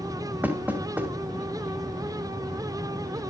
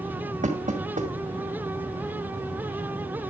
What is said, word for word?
(no speech)